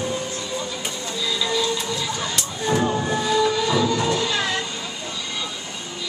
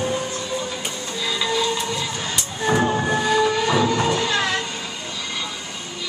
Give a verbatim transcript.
(no speech)